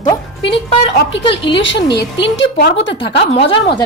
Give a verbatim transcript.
তো ফিনিক পায়ের optical illusion নিয়ে তিনটি পর্বতে থাকা মজার মজার